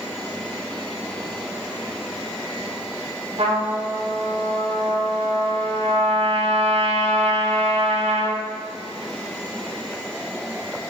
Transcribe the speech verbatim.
(no speech)